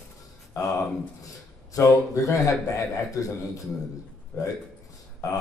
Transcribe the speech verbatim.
Um, so we're going to have bad actors on the internet, right?